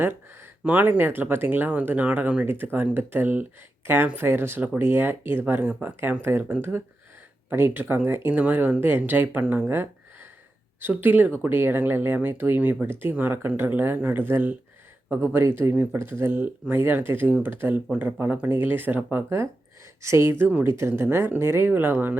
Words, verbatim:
மாலை நேரத்தில் பார்த்திங்களா வந்து நாடகம் நடித்து காண்பித்தல், கேம்ப் ஃபயர்னு சொல்லக்கூடிய இது பாருங்கப்பா, கேம்ப் ஃபயர் வந்து பண்ணிகிட்ருக்காங்க. இந்த மாதிரி வந்து என்ஜாய் பண்ணாங்க. சுற்றிலும் இருக்கக்கூடிய இடங்கள் எல்லாமே தூய்மைப்படுத்தி மரக்கன்றுகளை நடுதல், வகுப்பறை தூய்மைப்படுத்துதல், மைதானத்தை தூய்மைப்படுத்துதல் போன்ற பல பணிகளை சிறப்பாக செய்து முடித்திருந்தனர். நிறைவு விழாவான